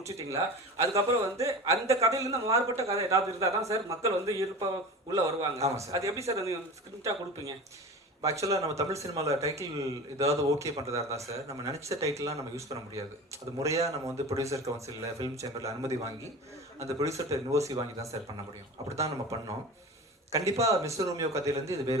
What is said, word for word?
முடிச்சிட்டிங்களா? அதுக்கப்புறம் வந்து அந்த கதையிலேருந்து மாறுபட்ட கதை ஏதாவது இருந்தால் தான் சார் மக்கள் வந்து ஈர்ப்பாக உள்ளே வருவாங்க. ஆமாம் சார். அது எப்படி சார் அது ஸ்கிரிப்டாக கொடுப்பீங்க? ஆக்சுவலாக நம்ம தமிழ் சினிமாவில் டைட்டில் ஏதாவது ஓகே பண்ணுறதா இருந்தால் சார் நம்ம நினச்ச டைட்டில்லாம் நம்ம யூஸ் பண்ண முடியாது. அது முறையாக நம்ம வந்து ப்ரொடியூசர் கவுன்சிலில் ஃபிலிம் சேம்பரில் அனுமதி வாங்கி அந்த ப்ரொடியூசர்கிட்ட யூனிவர்சிட்டி வாங்கி தான் சார் பண்ண முடியும். அப்படி தான் நம்ம பண்ணோம். கண்டிப்பாக மிஸ்டர் ரோமியோ கதையிலேருந்து இது வேறு